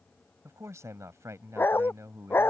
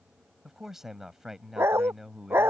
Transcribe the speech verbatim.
Of course I am not frightened now that I know who it is.